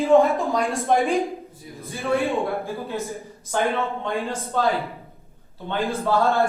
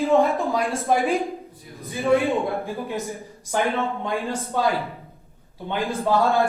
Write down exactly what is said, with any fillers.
Zero है तो minus pi भी जीरो ही होगा। देखो कैसे, साइन ऑफ माइनस पाई तो माइनस बाहर आ